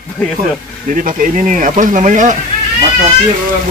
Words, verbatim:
Jadi pakai ini nih, apa namanya? Makasir.